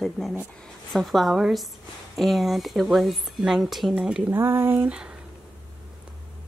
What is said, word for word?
in it, some flowers, and it was nineteen ninety-nine.